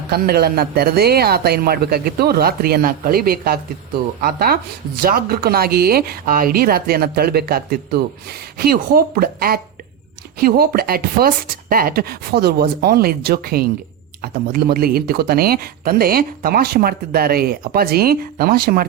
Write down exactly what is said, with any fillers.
ಕಣ್ಣುಗಳನ್ನು ತೆರೆದೇ ಆತ ಏನು ಮಾಡಬೇಕಾಗಿತ್ತು, ರಾತ್ರಿಯನ್ನು ಕಳಿಬೇಕಾಗ್ತಿತ್ತು. ಆತ ಜಾಗರೂಕನಾಗಿಯೇ ಆ ಇಡೀ ರಾತ್ರಿಯನ್ನು ತಳ್ಳಬೇಕಾಗ್ತಿತ್ತು. ಹಿ ಹೋಪ್ಡ್ ಆಟ್ ಹಿ ಹೋಪ್ಡ್ at first that father was only joking. ಆತ ಮೊದಲು ಮೊದಲು ಏನು ತಿಳ್ಕೊತಾನೆ, ತಂದೆ ತಮಾಷೆ ಮಾಡ್ತಿದ್ದಾರೆ, ಅಪ್ಪಾಜಿ ತಮಾಷೆ ಮಾಡ್ತಿದ್ದಾರೆ